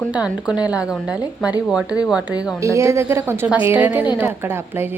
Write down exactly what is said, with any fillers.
పట్టుకుంటే అంటుకునేలాగా ఉండాలి, మరి వాటరీ వాటరీగా ఉండాలి. దగ్గర కొంచెం హెయిర్ అనేది అక్కడ అప్లై